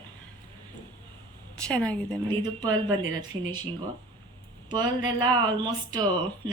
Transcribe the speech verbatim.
ಚೆನ್ನಾಗಿದೆ. ಇದು ಪರ್ಲ್ ಬಂದಿರೋದು ಫಿನಿಶಿಂಗು. ಪರ್ಲ್ದೆಲ್ಲ ಆಲ್ಮೋಸ್ಟ್